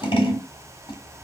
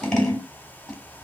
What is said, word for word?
(no speech)